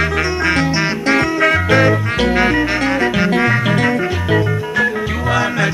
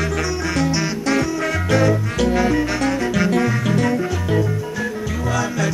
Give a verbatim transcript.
(no speech)